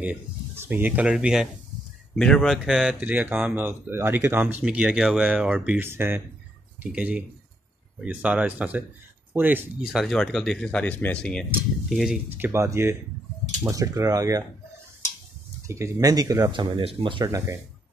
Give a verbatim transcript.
इसमें ये कलर भी है, मिरर वर्क है, तिले का काम, आरी का काम इसमें किया गया हुआ है और बीड्स हैं, ठीक है जी। और ये सारा इस तरह से पूरे ये सारे जो आर्टिकल देख रहे हैं सारे इसमें ऐसे ही हैं, ठीक है जी। इसके बाद ये मस्टर्ड कलर आ गया, ठीक है जी, मेहंदी कलर आप समझ लें, इसको मस्टर्ड ना कहें।